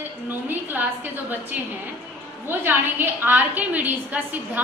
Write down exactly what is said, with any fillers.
नौवीं क्लास के जो बच्चे हैं वो जानेंगे आर के मीडीज का सिद्धांत।